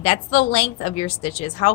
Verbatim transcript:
That's the length of your stitches. How